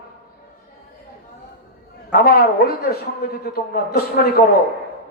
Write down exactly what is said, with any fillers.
আমার ওলিদের সঙ্গে যদি তোমরা দুশমনি করো